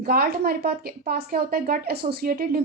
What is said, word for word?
guard हमारे पास पास क्या होता है, गट एसोसिएटेड